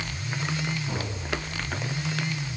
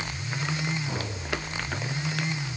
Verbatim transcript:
(no speech)